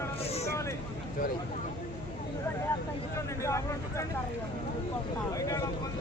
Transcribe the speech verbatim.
Sorry.